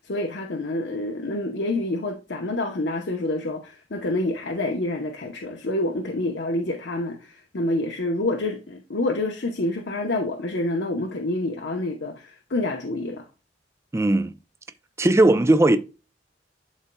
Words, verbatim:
所以他可能呃那也许以后咱们到很大岁数的时候，那可能也还在依然在开车，所以我们肯定也要理解他们。那么也是，如果这如果这个事情是发生在我们身上，那我们肯定也要那个更加注意了。嗯，其实我们最后也